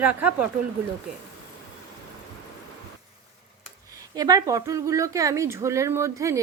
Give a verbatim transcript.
রাখা পটলগুলোকে। এবার পটলগুলোকে আমি ঝোলের মধ্যে